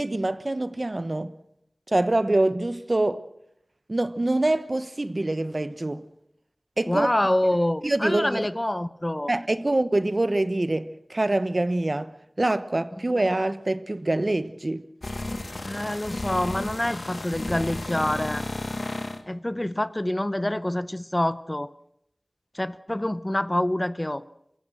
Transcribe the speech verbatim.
Vedi, ma piano piano, cioè proprio giusto, no- non è possibile che vai giù. E comunque Wow, io ti allora me le vorrei, eh, compro. e comunque ti vorrei dire, cara amica mia, l'acqua più è alta e più galleggi. Eh, lo so, ma non è il fatto del galleggiare, è proprio il fatto di non vedere cosa c'è sotto. Cioè, è proprio un- una paura che ho.